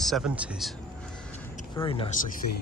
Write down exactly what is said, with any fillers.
seventies. Very nicely themed.